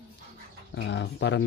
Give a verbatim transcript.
uh, para